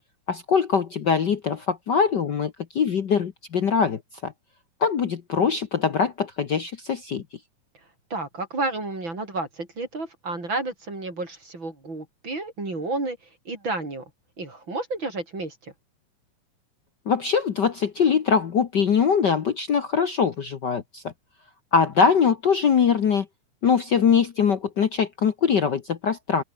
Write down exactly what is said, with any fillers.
А сколько у тебя литров аквариума и какие виды рыб тебе нравятся? Так будет проще подобрать подходящих соседей. Так, аквариум у меня на двадцать литров, а нравятся мне больше всего гуппи, неоны и данио. Их можно держать вместе? Вообще в двадцати литрах гуппи и неоны обычно хорошо выживаются, а данио тоже мирные, но все вместе могут начать конкурировать за пространство.